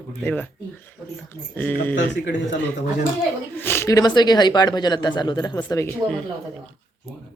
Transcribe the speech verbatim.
ते बघा तिकडे मस्तपैकी हरिपाठ भजन आता चालू होतं ना मस्तपैकी.